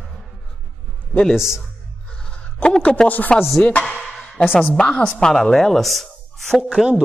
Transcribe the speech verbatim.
Beleza. Como que eu posso fazer essas barras paralelas focando